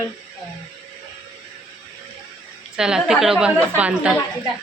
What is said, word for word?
चला तिकडं बांधतात.